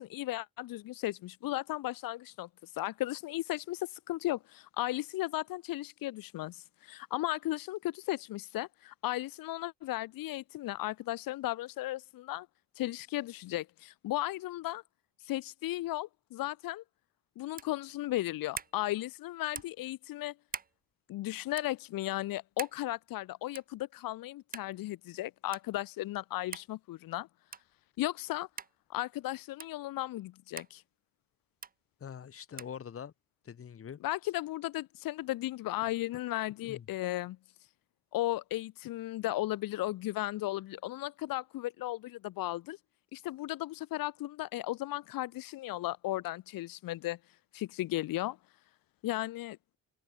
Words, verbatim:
iyi veya düzgün seçmiş. Bu zaten başlangıç noktası. Arkadaşını iyi seçmişse sıkıntı yok. Ailesiyle zaten çelişkiye düşmez. Ama arkadaşını kötü seçmişse ailesinin ona verdiği eğitimle arkadaşların davranışları arasında çelişkiye düşecek. Bu ayrımda seçtiği yol zaten bunun konusunu belirliyor. Ailesinin verdiği eğitimi düşünerek mi, yani o karakterde, o yapıda kalmayı mı tercih edecek arkadaşlarından ayrışmak uğruna? Yoksa arkadaşlarının yolundan mı gidecek? Ha, işte orada da dediğin gibi. Belki de burada da senin de dediğin gibi ailenin verdiği e, o eğitimde olabilir, o güvende olabilir. Onun ne kadar kuvvetli olduğuyla da bağlıdır. İşte burada da bu sefer aklımda e, o zaman kardeşin yola oradan çelişmedi fikri geliyor. Yani